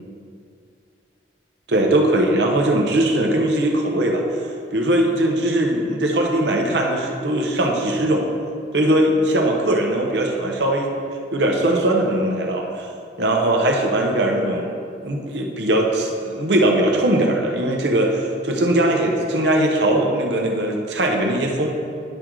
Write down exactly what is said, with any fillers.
对，都可以。然后这种芝士呢，根据自己的口味吧。比如说这个芝士，你在超市里买一看，都是都有上几十种。所以说，像我个人呢，我比较喜欢稍微有点酸酸的那种奶酪，然后还喜欢有点那种嗯比比较味道比较冲点儿的，因为这个就增加一些增加一些调那个那个菜里面的一些风